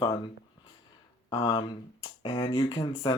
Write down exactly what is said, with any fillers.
fun. Um, and you can send